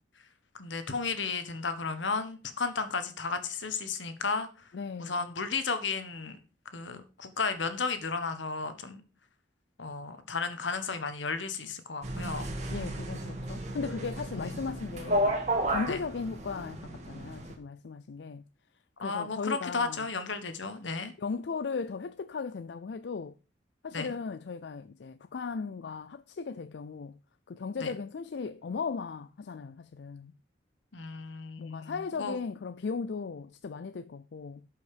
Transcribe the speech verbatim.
근데 통일이 된다 그러면 북한 땅까지 다 같이 쓸 수 있으니까 네. 우선 물리적인 그 국가의 면적이 늘어나서 좀, 어, 다른 가능성이 많이 열릴 수 있을 것 같고요. 예, 그럴 수 있죠. 근데 그게 사실 말씀하신 게 네. 경제적인 효과인 것 같잖아요. 지금 말씀하신 게. 아, 그래서 뭐 그렇기도 저희가 하죠. 연결되죠. 네. 영토를 더 획득하게 된다고 해도 네. 사실은 저희가 이제 북한과 합치게 될 경우 그 네. 경제적인 손실이 어마어마하잖아요, 사실은. 뭔가 음, 뭐, 사회적인 그런 비용도 진짜 많이 들 거고.